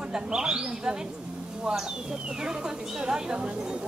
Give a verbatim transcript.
D'accord, il va mettre, voilà. De l'autre côté, cela, il va mettre.